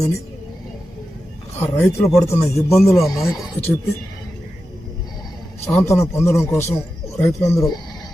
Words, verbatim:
ఆ రైతులు పడుతున్న ఇబ్బందులు ఆ నాయకులకు చెప్పి సాంత్వన పొందడం కోసం రైతులందరూ